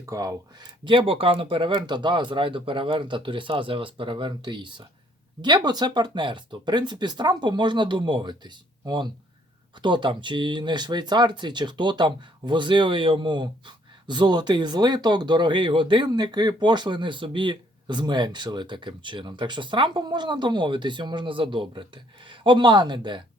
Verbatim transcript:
Цікаво. Гебо, Кано перевернуто, да, Зрайдо перевернуто, Туріса, Зевас перевернуто, Іса. Гебо – це партнерство. В принципі, з Трампом можна домовитись. Он, хто там, чи не швейцарці, чи хто там, возили йому золотий злиток, дорогий годинник і пошлини собі зменшили таким чином. Так що з Трампом можна домовитись, його можна задобрити. Обман іде.